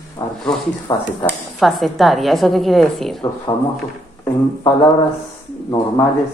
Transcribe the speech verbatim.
Artrosis facetaria. Facetaria, ¿eso qué quiere decir? Los famosos, en palabras normales,